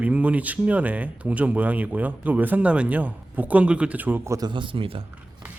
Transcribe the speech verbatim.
윗무늬 측면에 동전 모양이고요. 이거 왜 샀냐면요, 복권 긁을 때 좋을 것 같아서 샀습니다.